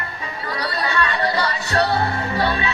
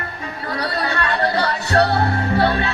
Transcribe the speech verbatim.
নতুন হাল দর্শক তোমরা